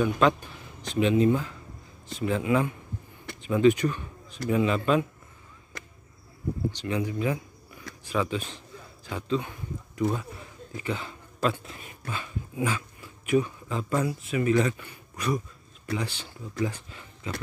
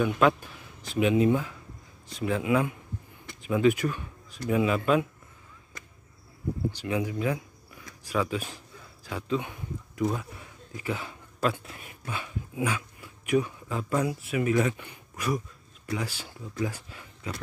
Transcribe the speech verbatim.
sembilan empat, sembilan lima, sembilan enam, sembilan tujuh, sembilan delapan, sembilan sembilan, seratus. Satu, dua, tiga, empat, lima, enam, tujuh, delapan, sembilan, sepuluh, sebelas, dua belas,